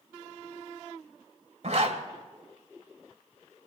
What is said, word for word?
(no speech)